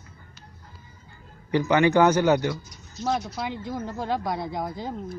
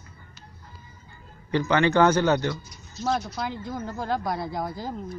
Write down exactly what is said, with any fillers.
फिर पानी कहाँ से लाते हो? मैं तो पानी ढूंढने बोला बारह जाओ